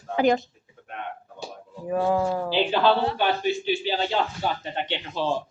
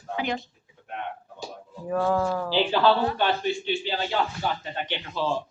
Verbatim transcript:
Adios. Joo. Eiköhän munkaan pystyisi vielä jatkaa tätä kerhoa